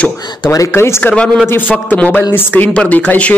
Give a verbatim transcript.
તમારે કંઈ જ કરવાનું નથી, ફક્ત મોબાઈલની સ્ક્રીન પર દેખાય છે